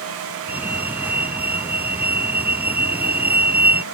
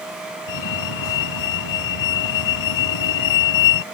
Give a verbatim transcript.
(no speech)